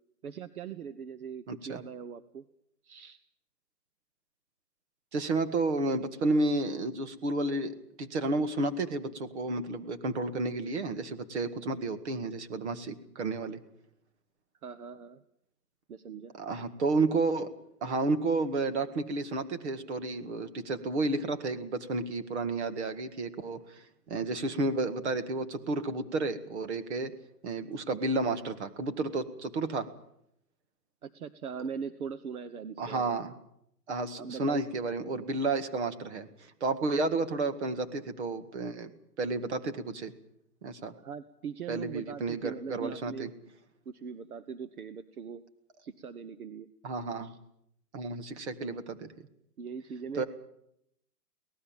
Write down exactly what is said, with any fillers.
वैसे आप क्या लिख रहे थे, जैसे कुछ अच्छा। याद आया हो आपको? जैसे मैं तो बचपन में जो स्कूल वाले टीचर है ना, वो सुनाते थे बच्चों को, मतलब कंट्रोल करने के लिए। जैसे बच्चे कुछ मत होते हैं, जैसे बदमाशी करने वाले। हाँ हाँ हाँ, मैं समझा। हाँ, तो उनको, हाँ उनको डांटने के लिए सुनाते थे स्टोरी टीचर। तो वो ही लिख रहा था, एक बचपन की पुरानी यादें आ गई थी। एक वो अ, जैसे उसमें ब- बता रहे थे, वो चतुर कबूतर है, और एक है अ, उसका बिल्ला मास्टर था। कबूतर तो चतुर था। अच्छा अच्छा, हाँ मैंने थोड़ा सुना है शायद इसके बारे में। हाँ हाँ, आप सु- सुना बताओ। इसके बारे में। और बिल्ला इसका मास्टर है। तो आपको याद होगा, थोड़ा अपन जाते थे तो अ, पहले बताते थे कुछ ऐसा। हाँ, टीचर पहले लोग भी बताते अपने थे, घर मतलब घर वाले क्लास में सुनाते। कुछ भी बताते तो थे बच्चों को शिक्षा देने के लिए। हाँ हाँ हाँ, शिक्षा के लिए बताते थे। यही चीज है। तो मैं